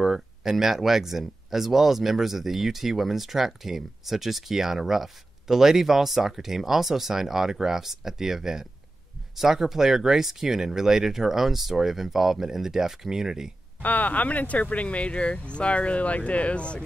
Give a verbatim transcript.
and Matt Wegson, as well as members of the U T women's track team, such as Kiana Ruff. The Lady Vols soccer team also signed autographs at the event. Soccer player Grace Cunin related her own story of involvement in the deaf community. Uh, I'm an interpreting major, so I really liked it. It was